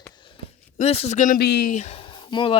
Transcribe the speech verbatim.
This is gonna be more like